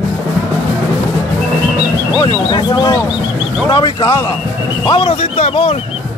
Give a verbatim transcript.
Coño, son como una bicada. Vámonos sin temor.